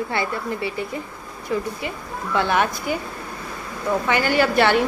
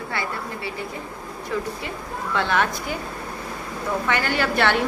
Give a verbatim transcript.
दिखाए थे अपने बेटे के छोटू के बलाज के। तो फाइनली अब जा रही हूँ